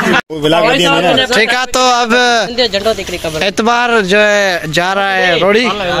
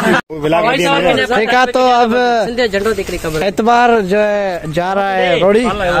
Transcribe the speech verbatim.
ठीक है, तो अब एतबार जो है जा रहा है रोड़ी।